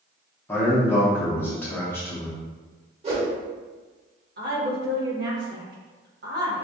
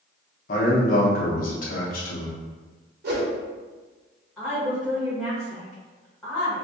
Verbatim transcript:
Iron locker was attached to it. I will fill your knapsack. I